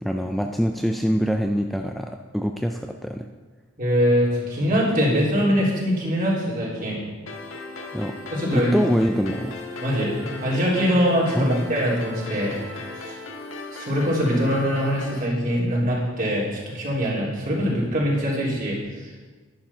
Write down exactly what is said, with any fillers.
あの、街の中心部らへんにいたから動きやすかったよね。えー、気になってベトナムで普通に気になってた最近。いや、ちょっと行った方がいいと思う。マジアジア系の遊びみたいなのとして、それこそベトナムの話最近ななって、ちょっと興味あるな。それこそ物価めっちゃ安いし、